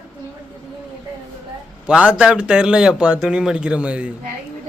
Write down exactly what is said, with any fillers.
பார்த்தா அப்படி தெரியலையாப்பா துணி மடிக்கிற மாதிரி.